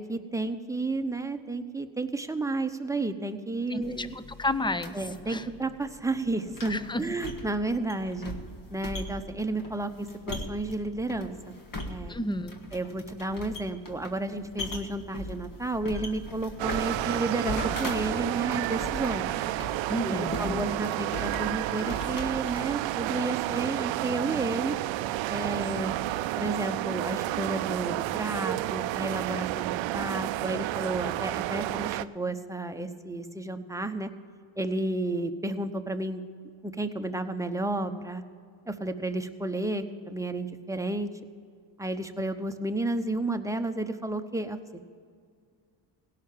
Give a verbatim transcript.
Que tem que, né, tem que tem que chamar isso daí, tem Tem que te que cutucar é, mais. tem que ultrapassar isso, na verdade, né. Então, assim, ele me coloca em situações de liderança, né. Uhum. Eu vou te dar um exemplo, agora a gente fez um jantar de Natal e ele me colocou meio que liderando com ele nas decisões. Ele Uhum. falou ali na frente da turma inteira que, né, tudo ia ser entre eu e ele, eh, por exemplo, a escolha do do prato, a elaboração do prato, aí ele falou até até quando chegou essa esse esse jantar, né, ele perguntou pra mim com quem que eu me dava melhor pra eu falei pra ele escolher, que pra mim era indiferente, aí ele escolheu duas meninas e uma delas ele falou que assim